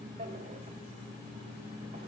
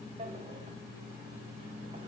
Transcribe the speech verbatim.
(no speech)